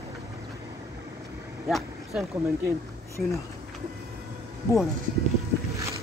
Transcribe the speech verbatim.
Ja, saya kommentieren. Schöner Burger.